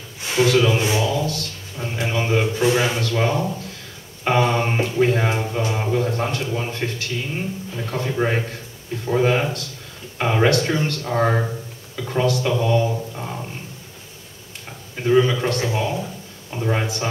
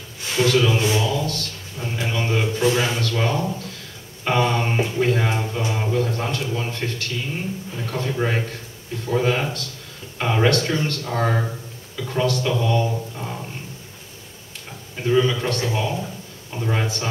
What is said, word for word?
posted on the walls and, and on the program as well. Um, we have uh, we'll have lunch at one fifteen and a coffee break before that. Uh, restrooms are across the hall, um, in the room across the hall on the right side.